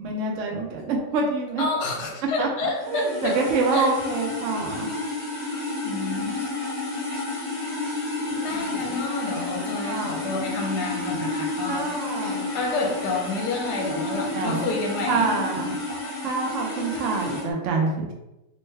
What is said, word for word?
ไม่แน่ใจเหมือนกันว่าดีไหมแต่ก็คิดว่าโอเคค่ะได้แล้วเดี๋ยวเราจะตัวไปทำงานก่อนนะคะถ้าเกิดเราไม่เรื่องอะไรเดี๋ยวเราคุยกันใหม่ค่ะขอบคุณค่ะจากการ